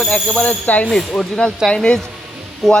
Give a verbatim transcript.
একেবারে Chinese, original Chinese